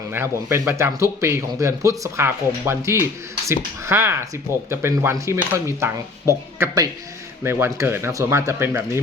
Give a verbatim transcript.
นะครับผมเป็นประจำทุกปีของเดือนพฤษภาคมวันที่สิบห้า สิบหกจะเป็นวันที่ไม่ค่อยมีตังค์ปกติในวันเกิดนะครับส่วนมากจะเป็นแบบนี้